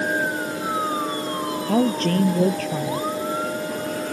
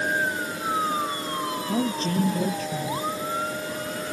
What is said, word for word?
How Jane would try!